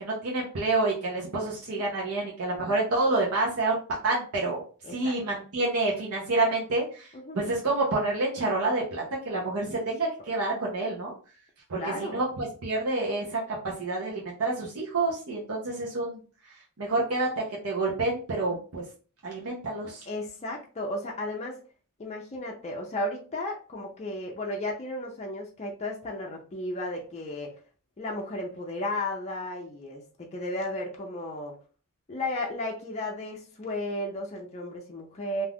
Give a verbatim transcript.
no tiene empleo y que el esposo sí gana bien y que a lo mejor en todo lo demás sea un patán, pero sí Exacto. mantiene financieramente, uh-huh. pues es como ponerle en charola de plata que la mujer se tenga que quedar con él, ¿no? Porque claro. si no, pues pierde esa capacidad de alimentar a sus hijos y entonces es un, mejor quédate a que te golpeen, pero pues alimentalos. Exacto, o sea, además, imagínate, o sea, ahorita como que, bueno, ya tiene unos años que hay toda esta narrativa de que la mujer empoderada y este que debe haber como la, la equidad de sueldos entre hombres y mujeres